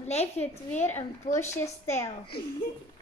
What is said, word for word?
Bleef je het weer een poosje stil.